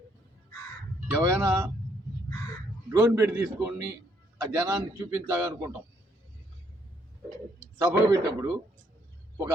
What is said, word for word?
ఎవరైనా డ్రోన్ పెట్టి తీసుకొని ఆ జనాన్ని చూపించాలనుకుంటాం. సభకు పెట్టినప్పుడు